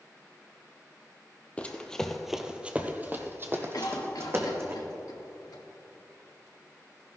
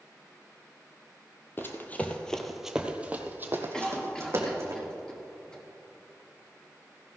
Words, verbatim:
(no speech)